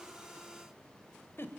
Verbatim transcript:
(no speech)